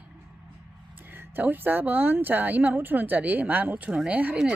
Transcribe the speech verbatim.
자, 오십사 번. 자, 이만 오천 원짜리 만 오천 원에 할인해